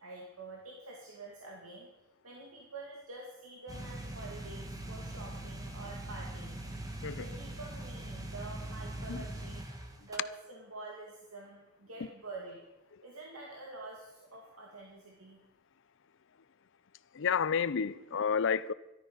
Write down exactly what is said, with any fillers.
like uh, take festivals again. Many people just see them as holidays for shopping or partying. Many for me, the mythology, the symbolism get buried. Isn't that a loss of authenticity? Yeah, maybe. Uh, like